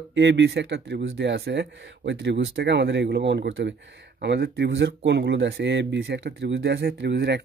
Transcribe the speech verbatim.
A B C একটা ত্রিভুজ দেওয়া আছে, ওই ত্রিভুজ থেকে আমাদের এইগুলো প্রমাণ করতে হবে। আমাদের ত্রিভুজের কোণগুলো দেওয়া আছে, এ বি সি একটা ত্রিভুজ দেওয়া আছে, ত্রিভুজের এক